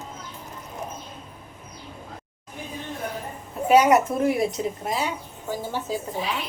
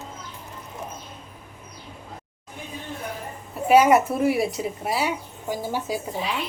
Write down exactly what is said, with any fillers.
தேங்காய் துருவி வச்சுருக்கிறேன், கொஞ்சமாக சேர்த்துக்கலாம்.